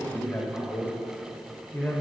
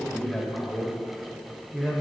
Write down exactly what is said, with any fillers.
We have